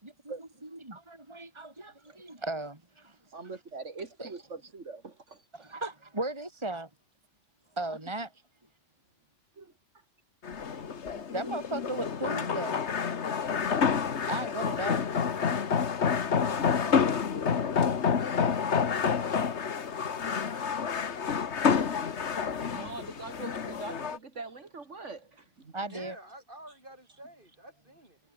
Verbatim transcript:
Oh, I'm looking at it. It's cute as fuck too, though. Where this at? Oh, Nat. That motherfucker look cool though. I ain't gonna lie. Look at that link or what? I did. Yeah, I, I already got it saved. I seen it.